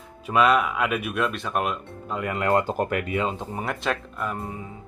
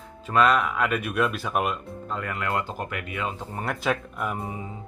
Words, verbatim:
Cuma ada juga bisa kalau kalian lewat Tokopedia untuk mengecek um,